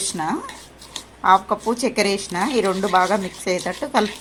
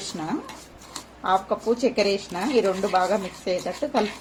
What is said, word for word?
వేసిన half cup చక్కెర వేసిన ఈ రెండు బాగా మిక్స్ అయ్యేటట్టు కలుపు